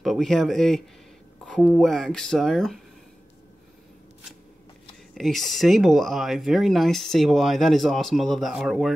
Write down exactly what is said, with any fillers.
But we have a Quagsire, a Sableye, very nice Sableye. That is awesome. I love that artwork.